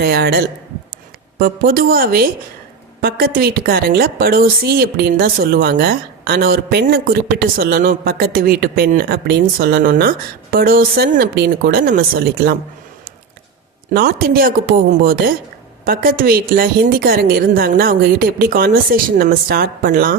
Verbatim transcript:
உரையாடல். இப்போ பொதுவாகவே பக்கத்து வீட்டுக்காரங்களை படோசி அப்படின்னு தான் சொல்லுவாங்க. ஆனால் ஒரு பெண்ணை குறிப்பிட்டு சொல்லணும், பக்கத்து வீட்டு பெண் அப்படின்னு சொல்லணும்னா படோசன் அப்படின்னு கூட நம்ம சொல்லிக்கலாம். நார்த் இந்தியாவுக்கு போகும்போது பக்கத்து வீட்டில் ஹிந்திக்காரங்க இருந்தாங்கன்னா அவங்கக்கிட்ட எப்படி கான்வர்சேஷன் நம்ம ஸ்டார்ட் பண்ணலாம்,